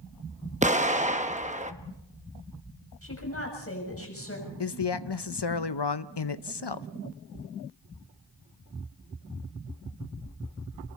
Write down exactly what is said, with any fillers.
She could not say that she's certain. Is the act necessarily wrong in itself?